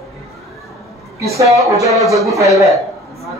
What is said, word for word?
किसका उजाला जल्दी फैल रहा है?